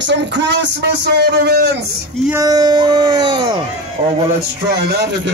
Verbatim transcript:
Some Christmas ornaments! Yeah! Oh, well, let's try that again.